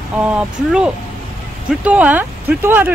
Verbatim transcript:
어, 불로, 불도화? 불도화를